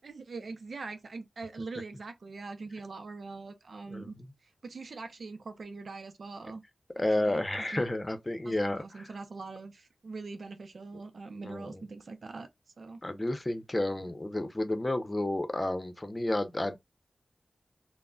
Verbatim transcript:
Ex yeah, ex ex literally, exactly, yeah, drinking a lot more milk, um, Mhm. which you should actually incorporate in your diet as well, Uh, um, 'cause milk I think, has yeah. calcium, so it has a lot of really beneficial, um, minerals and Mm. things like that, so I do think um, with the, with the milk though, um, for me, I I